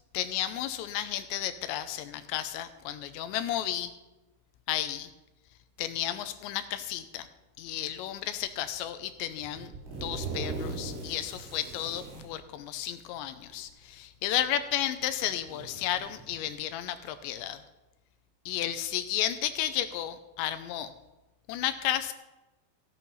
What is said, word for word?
teníamos una gente detrás en la casa. Cuando yo me moví ahí, teníamos una casita y el hombre se casó y tenían dos perros, y eso fue todo por como cinco años. Y de repente se divorciaron y vendieron la propiedad. Y el siguiente que llegó armó una casa